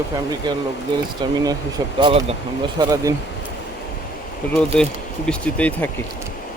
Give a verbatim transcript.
আমেরিকার লোকদের স্ট্যামিনার হিসাব তো আলাদা। আমরা সারাদিন রোদে বৃষ্টিতেই থাকি।